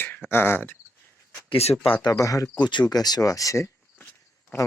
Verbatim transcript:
আর কিছু পাতাবাহার কচু গাছও আছে।